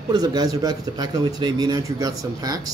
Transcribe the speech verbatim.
What is up, guys? We're back with the pack. Today me and Andrew got some packs.